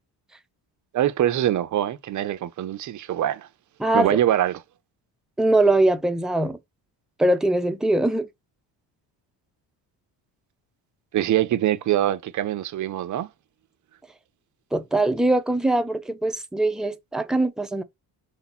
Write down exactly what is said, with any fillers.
¿Sabes? Por eso se enojó, ¿eh? Que nadie le compró un dulce y dijo, bueno, me Ah, voy a llevar algo. no lo había pensado, pero tiene sentido. Pues sí, hay que tener cuidado en qué cambio nos subimos, ¿no? Total, yo iba confiada porque pues yo dije, acá no pasa nada.